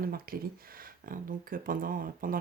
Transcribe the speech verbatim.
de Marc Lévy. Hein, donc pendant, pendant